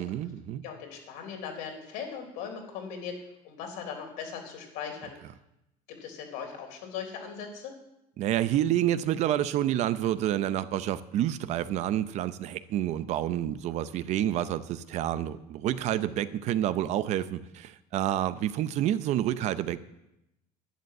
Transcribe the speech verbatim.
Mhm, mhm. Ja, und in Spanien, da werden Felder und Bäume kombiniert, um Wasser dann auch besser zu Ja, speichern. klar. Gibt es denn bei euch auch schon solche Ansätze? Na ja, hier legen jetzt mittlerweile schon die Landwirte in der Nachbarschaft Blühstreifen an, pflanzen Hecken und bauen sowas wie Regenwasserzisternen. Rückhaltebecken können da wohl auch helfen. Äh, wie funktioniert so 'n Rückhaltebecken?